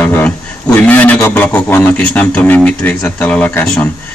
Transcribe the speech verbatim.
új műanyagablakok vannak, és nem tudom én mit végzett el a lakáson.